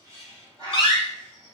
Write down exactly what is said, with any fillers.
(no speech)